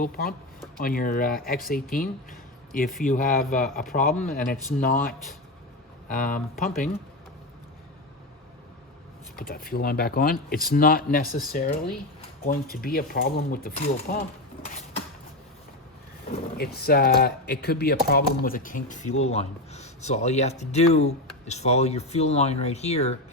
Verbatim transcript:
pump on your uh, X eighteen. If you have uh, a problem and it's not um, pumping, let's put that fuel line back on. It's not necessarily going to be a problem with the fuel pump. It's uh, it could be a problem with a kinked fuel line. So all you have to do is follow your fuel line right here